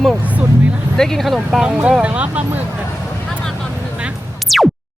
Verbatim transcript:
หมึกสุดไหมล่ะได้กินขนมปังก็แต่ว่าปลาหมึกถ้ามาตอนนึงนะ